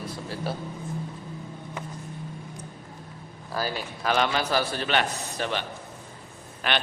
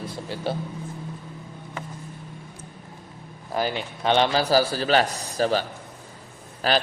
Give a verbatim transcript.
Sampai itu. Nah ini halaman seratus tujuh belas, coba.